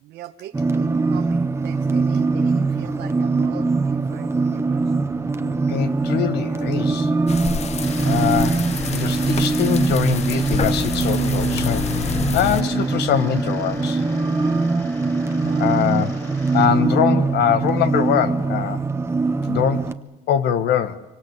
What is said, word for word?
real big comment text. Did he, did he feel like a most different? It really is. Uh, it was tasting during beauty as its own notion. Uh, let's go through some major ones. Uh, and room, uh, room number one, uh, don't overwhelm